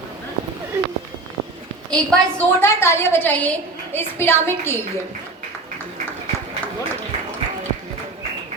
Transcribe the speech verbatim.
एक बार जोरदार तालियां बजाइए इस पिरामिड के लिए।